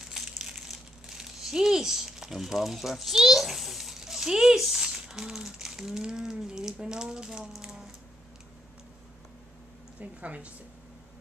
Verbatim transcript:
Sheesh. No problem, sir? Sheesh. Sheesh. Mmm, baby granola bar. I think coming.